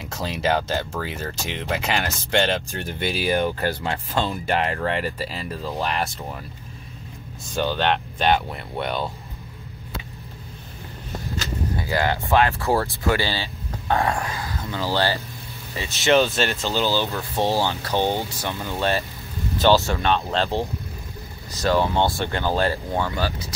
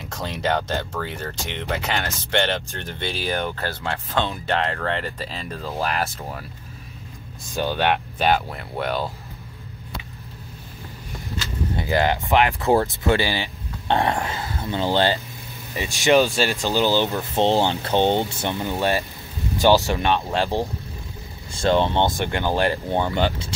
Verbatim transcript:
and cleaned out that breather tube. I kind of sped up through the video because my phone died right at the end of the last one. So that, that went well. I got five quarts put in it. Uh, I'm going to let, it shows that it's a little over full on cold, so I'm going to let, it's also not level. So I'm also going to let it warm up to